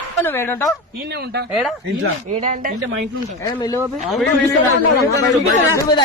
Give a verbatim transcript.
నువ్వు ఏడుంటావు? ఈయనే ఉంటా. ఏడా? ఇంట్లో. ఏడా అంటే మా ఇంట్లో ఉంటావు.